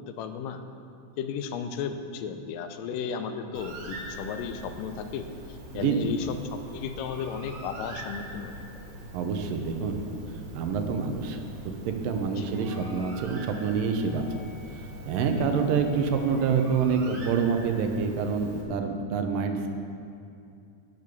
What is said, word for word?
হতে পারব না? সেদিকে সংশয়ে ভুগছি আরকি। আসলে আমাদের তো ই সবারই স্বপ্ন থাকে। জি, এবং জি। এইসব স্বপ্নে কিন্তু আমাদের অনেক বাধার সম্মুখীন হতে হয়। অবশ্যই দেখুন, আমরা তো মানুষ। প্রত্যেকটা জি। মানুষেরই স্বপ্ন আছে এবং স্বপ্ন নিয়েই সে বাঁচে। হ্যাঁ, কারোটা একটু স্বপ্নটা হয়তো অনেক বড় মাপে দেখে কারণ তার, তার মাইন্ডস